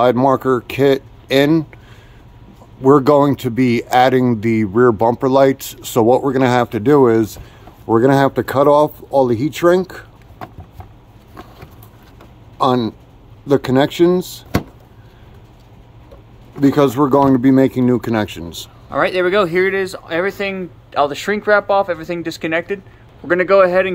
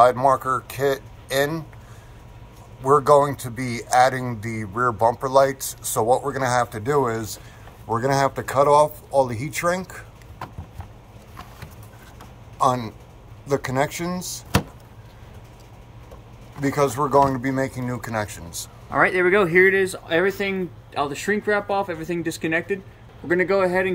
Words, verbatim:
side marker kit in, we're going to be adding the rear bumper lights. So what we're going to have to do is we're going to have to cut off all the heat shrink on the connections, because we're going to be making new connections. All right, there we go. Here it is. Everything, all the shrink wrap off, everything disconnected. We're going to go ahead and